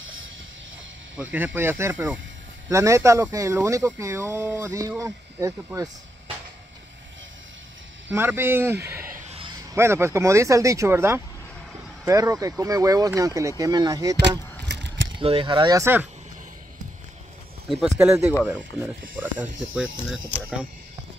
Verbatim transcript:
pues qué se puede hacer. Pero la neta, lo que lo único que yo digo es que pues Marvin, bueno, pues como dice el dicho, ¿verdad? Perro que come huevos, ni aunque le quemen la jeta, lo dejará de hacer. Y pues, ¿qué les digo? A ver, voy a poner esto por acá, si se puede poner esto por acá.